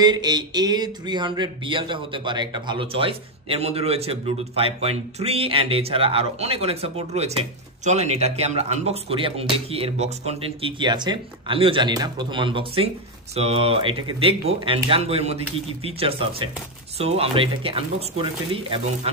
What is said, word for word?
এই A three hundred বিএলটা হতে পারে একটা ভালো চয়েস। এর মধ্যে রয়েছে Bluetooth five point three and এছাড়া আরো অনেক অনেক সাপোর্ট রয়েছে। চলেন এটাকে আমরা আনবক্স করি এবং দেখি এর বক্স কন্টেন্ট কি কি আছে। আমিও জানি না, প্রথম আনবক্সিং, সো এটাকে দেখবো এন্ড জানবো এর মধ্যে কি কি ফিচার্স আছে। সো আমরা এটাকে আনবক্স করে ফেলি এবং